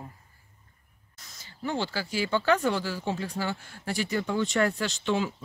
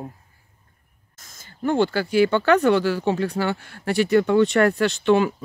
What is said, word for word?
Ну вот, как я и показывала, вот этот комплекс, значит, получается, что